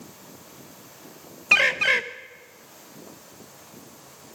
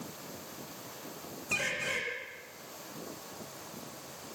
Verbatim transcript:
(no speech)